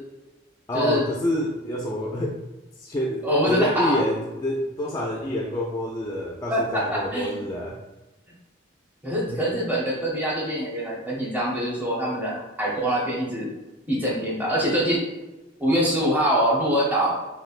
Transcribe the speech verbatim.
哦，可是有什么全我不知道预言，多少人预言过末日的，到现在没有末日的。可是，可是日本的哥吉拉最近也很很紧张，就是说他们的海沟那边一直地震频繁，而且最近五月十五号哦，鹿儿岛